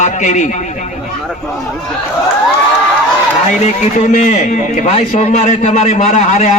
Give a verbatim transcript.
વાત કરી ભાઈને કીધું મેં કે ભાઈ સોમવારે તમારે મારા હારે